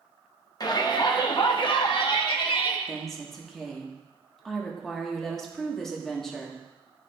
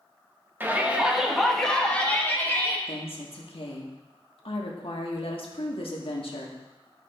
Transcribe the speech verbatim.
Then Sensor K, I require you let us prove this adventure.